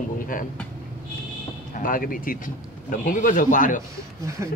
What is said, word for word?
bốn hãm ba cái bị thịt đấm không biết bao giờ qua được.